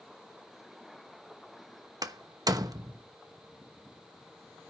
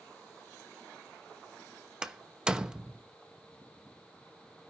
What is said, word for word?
(no speech)